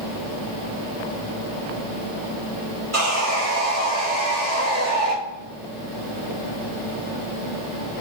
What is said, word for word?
(no speech)